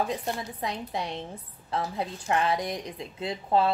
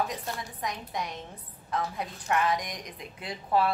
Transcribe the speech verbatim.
I'll get some of the same things. Um, have you tried it? Is it good quality?